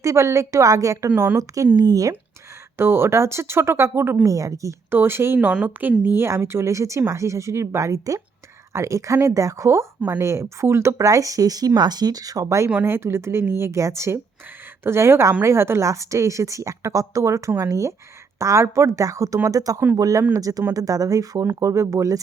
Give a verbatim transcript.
দেখতে পারলে একটু আগে একটা ননদকে নিয়ে, তো ওটা হচ্ছে ছোটো কাকুর মেয়ে আর কি, তো সেই ননদকে নিয়ে আমি চলে এসেছি মাসি শাশুড়ির বাড়িতে। আর এখানে দেখো মানে ফুল তো প্রায় শেষই মাসির, সবাই মনে হয় তুলে তুলে নিয়ে গেছে। তো যাই হোক আমরাই হয়তো লাস্টে এসেছি একটা কত বড় ঠোঙা নিয়ে। তারপর দেখো তোমাদের তখন বললাম না যে তোমাদের দাদাভাই ফোন করবে বলেছে,